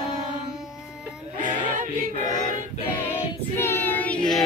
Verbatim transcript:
Happy birthday to you.